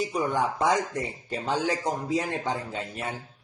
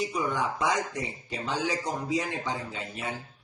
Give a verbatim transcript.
la parte que más le conviene para engañar.